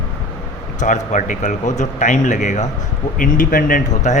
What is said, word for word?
charge particle को जो time लगेगा वो इंडिपेंडेंट होता है